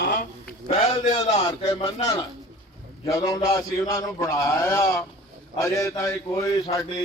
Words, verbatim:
ਪਹਿਲ ਦੇ ਆਧਾਰ ਤੇ ਮੰਨਣ। ਜਦੋਂ ਦਾ ਅਸੀਂ ਉਹਨਾਂ ਨੂੰ ਬਣਾਇਆ ਅਜੇ ਤਾਈਂ ਕੋਈ ਸਾਡੀ